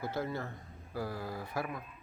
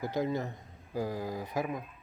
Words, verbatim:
Котельня, ферма.